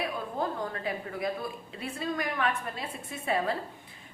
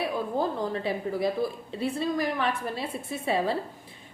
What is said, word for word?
और वो non attempted हो गया। तो रीजनिंग में मेरे मार्क्स बने हैं सिक्सटी सेवन,